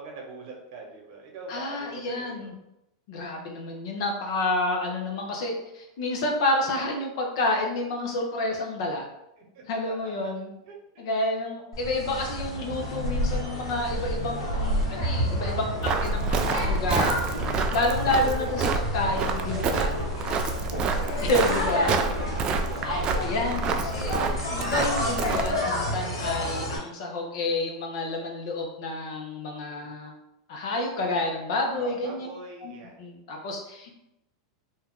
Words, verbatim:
Kumbaga nagulat ka, 'di ba? Ikaw ba, ano Ah, yung sa'yo? iyan. Grabe naman yun, napaka-ano naman kasi minsan para sa'kin yung pagkain may mga surpresang dala. Alam mo yun? Kagaya ng iba-iba kasi yung luto minsan ng mga iba-ibang ano, eh, iba-ibang parte ng lugar. Lalong-lalo na dun sa pagkain ng biruan. Ayun, 'di ba? Ayan, kasi 'di ba yung biruan minsan ay ang sahog, eh, yung mga laman loob ng mga hayop kagaya ng baboy, Oo, ganyan. baboy, 'yan. Hmm, tapos